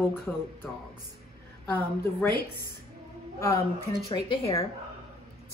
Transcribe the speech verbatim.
full coat dogs. Um, the rakes um, penetrate the hair.